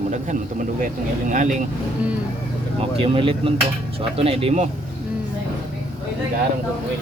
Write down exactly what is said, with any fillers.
Mudaghan man to madugay itong aling-aling. Mm. Makiumilit man to. So ato na, hindi mo. Mm. Nag-aaram ko po